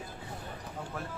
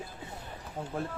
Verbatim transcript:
Pagbalik